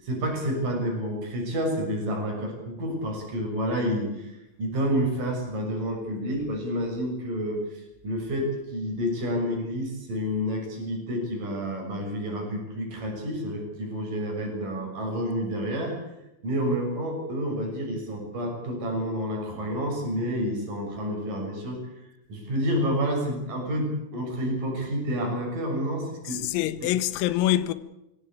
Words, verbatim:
C'est pas que c'est pas des bons chrétiens, c'est des arnaqueurs tout court parce que voilà, ils, ils donnent une face bah, devant le public. Bah, j'imagine que le fait qu'il détient une église, c'est une activité qui va, bah, je vais dire, à but lucratif, c'est-à-dire qu'ils vont générer un, un revenu derrière. Mais en même temps, eux, on va dire, ils sont pas totalement dans la croyance, mais ils sont en train de faire des choses. Je peux dire, bah voilà, c'est un peu entre hypocrite et arnaqueur, non? C'est ce que, C'est extrêmement hypocrite.